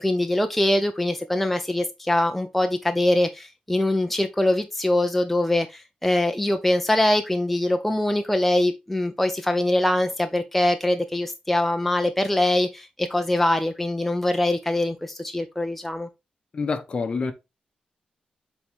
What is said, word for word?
Quindi glielo chiedo e quindi secondo me si rischia un po' di cadere in un circolo vizioso dove, ehm, io penso a lei, quindi glielo comunico, lei, mhmm, poi si fa venire l'ansia perché crede che io stia male per lei e cose varie, quindi non vorrei ricadere in questo circolo, diciamo. D'accordo.